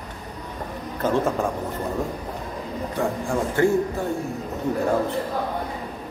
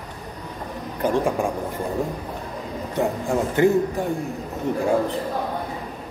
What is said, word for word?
O calor tá bravo lá fora, né? Tá, tava trinta e um graus.